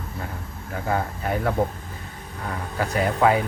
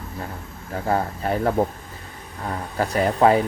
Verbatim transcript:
นะครับแล้วก็ใช้ระบบกระแสไฟ